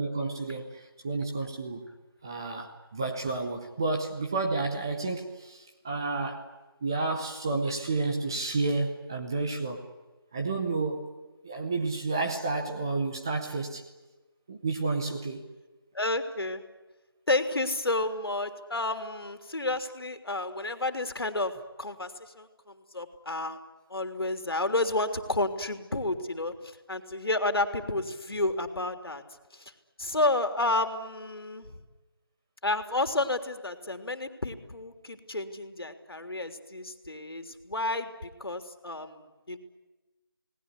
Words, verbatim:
it comes to them. So when it comes to uh, virtual work. But before that, I think uh, we have some experience to share. I'm very sure. I don't know. uh, Maybe should I start or you start first? Which one is okay? Okay. Thank you so much. Um, seriously, uh, whenever this kind of conversation comes up, um, always I always want to contribute, you know, and to hear other people's view about that. So, um, I have also noticed that uh, many people keep changing their careers these days. Why? Because um, you